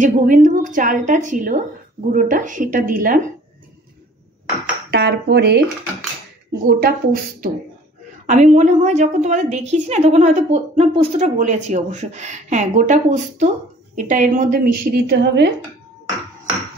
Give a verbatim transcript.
যে গোবিন্দভোগ চালটা ছিল গুঁড়োটা সেটা দিলাম, তারপরে গোটা পোস্ত। আমি মনে হয় যখন তোমাদের দেখিয়েছি না তখন হয়তো না পোস্তটা বলেছি অবশ্য, হ্যাঁ গোটা পোস্ত এটা এর মধ্যে মিশিয়ে দিতে হবে।